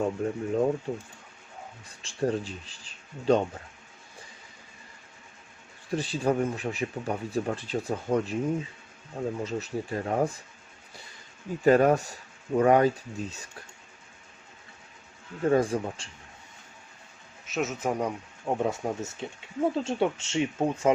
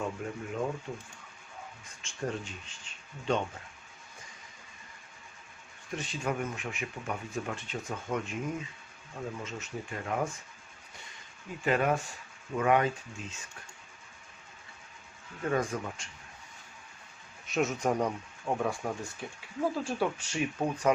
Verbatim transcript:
Problem lordów jest czterdzieści. Dobra. czterdzieści dwa bym musiał się pobawić, zobaczyć o co chodzi, ale może już nie teraz. I teraz write disk. I teraz zobaczymy. Przerzuca nam obraz na dyskietkę. No to czy to trzy i pół cala